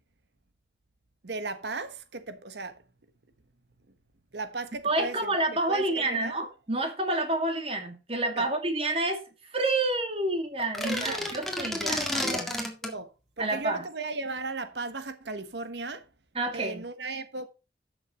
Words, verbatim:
de la paz que te, o sea, la paz que te No es como la paz boliviana, ¿no? No es como la paz boliviana, que la paz boliviana es fría. No, porque yo te voy a llevar a La Paz, Baja California, okay. en una época,